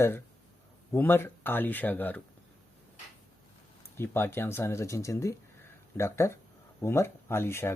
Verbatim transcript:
ఉమర్ ఆలీషా గారు. ఈ పాఠ్యాంశాన్ని రచించింది డాక్టర్ ఉమర్ ఆలీషా.